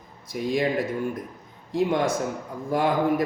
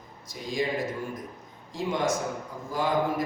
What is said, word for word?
ചെയ്യേണ്ടതുണ്ട്. ഈ മാസം അള്ളാഹുവിൻ്റെ